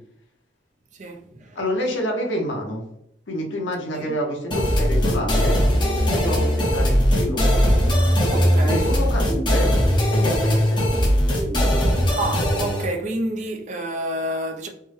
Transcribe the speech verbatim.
Sì. Allora lei ce l'aveva in mano, quindi tu immagina che aveva queste due sfere gelate, io devo entrare in giro, ok, sono cadute. Ah, ok, quindi uh, diciamo